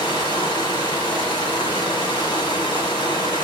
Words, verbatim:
(no speech)